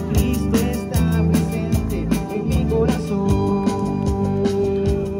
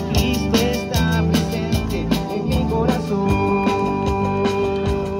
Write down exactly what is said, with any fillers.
triste está mi gente en mi corazón.